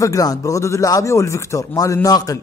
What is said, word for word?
فقلان بالغدد اللعابيه والفيكتور مال الناقل.